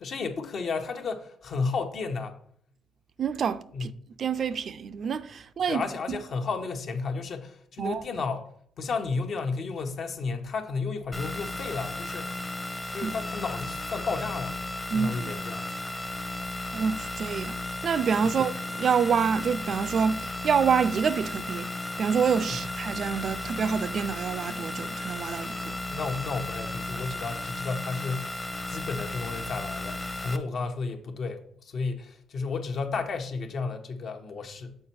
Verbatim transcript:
深也不可以啊，它这个很耗电的。你找便嗯，电费便宜的吗？那那对，也而且而且很耗那个显卡，就是就那个电脑，不像你用电脑你可以用个三四年，它可能用一会儿就用废了，就是就是它它脑子算爆炸了，相当于这个样子。哦是这样。那比方说要挖，就比方说要挖一个比特币，比方说我有十台这样的特别好的电脑，要挖多久才能挖到一个？那我那我不太清楚，我只知道只知道它是基本的这个东西咋来的，可能我刚才说的也不对，所以就是我只知道大概是一个这样的这个模式。